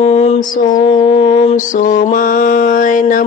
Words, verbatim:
ओम सोम सोमाय नमः।